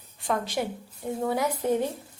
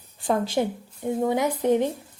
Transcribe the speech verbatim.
function is known as saving